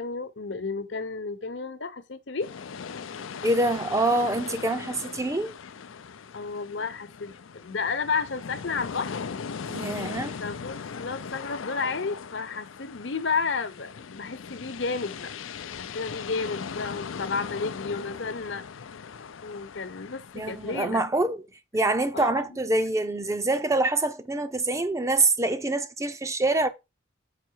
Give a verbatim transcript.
كام يوم من كان من كام يوم ده حسيتي بيه؟ ايه ده؟ اه انتي كمان حسيتي بيه؟ اه والله حسيت. ده انا بقى عشان ساكنه على البحر، ياه. فكنت لو ساكنه في دور عالي، فحسيت بيه بقى، ب- بحس بيه جامد بقى، حسينا بيه جامد بقى، وطلعنا نجري ونزلنا، وكان بس يا كانت نهار، ليلة. معقول؟ يعني انتوا اه عملتوا زي الزلزال كده اللي حصل في اتنين وتسعين، الناس لقيتي ناس كتير في الشارع؟